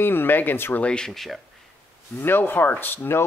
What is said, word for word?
Megan's relationship. No hearts, no